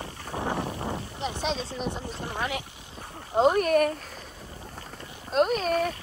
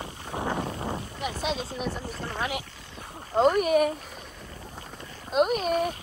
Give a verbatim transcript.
I'm gonna say this and then somebody's gonna run it. Oh yeah. Oh yeah.